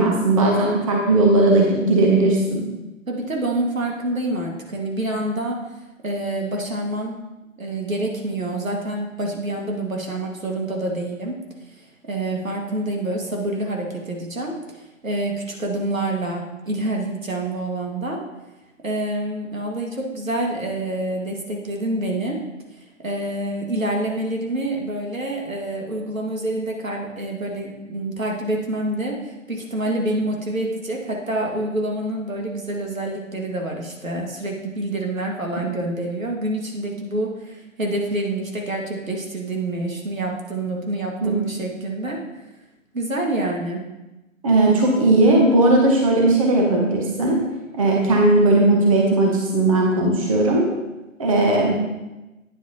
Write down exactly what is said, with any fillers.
yapamazsın. Bazen farklı yollara da girebilirsin. Tabii tabii onun farkındayım artık. Hani bir anda e, başarmam e, gerekmiyor. Zaten baş, bir anda bir başarmak zorunda da değilim. E, farkındayım, böyle sabırlı hareket edeceğim. E, küçük adımlarla ilerleyeceğim bu alanda. E, vallahi çok güzel e, destekledin beni. E, ilerlemelerimi böyle e, uygulama üzerinde kar, e, böyle takip etmem de büyük ihtimalle beni motive edecek. Hatta uygulamanın böyle güzel özellikleri de var işte. Sürekli bildirimler falan gönderiyor. Gün içindeki bu hedeflerini işte gerçekleştirdin mi, şunu yaptın mı, bunu yaptın mı şeklinde. Güzel yani. Ee, çok iyi. Bu arada şöyle bir şey de yapabilirsin. Ee, kendini böyle motive etme açısından konuşuyorum. Ee,